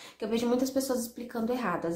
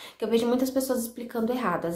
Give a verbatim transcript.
que eu vejo muitas pessoas explicando erradas.